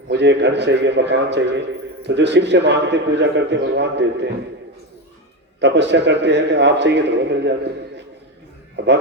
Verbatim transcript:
मुझे घर चाहिए, मकान चाहिए, तो जो शिव से मांगते, पूजा करते, भगवान देते हैं। तपस्या करते हैं कि आप चाहिए तो वो मिल जाते हैं।